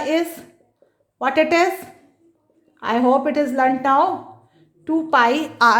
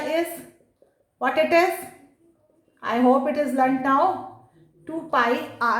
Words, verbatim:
is what it is. I hope it is learnt now. two pi r